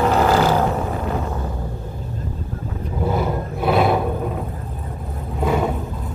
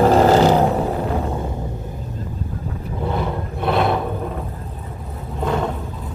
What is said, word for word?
(no speech)